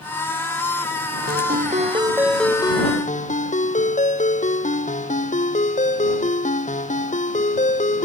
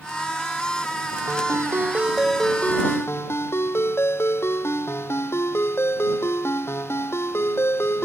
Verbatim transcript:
(no speech)